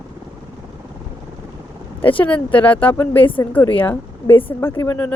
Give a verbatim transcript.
त्याच्यानंतर आता आपण बेसन करूया. बेसन भाकरी बनवणं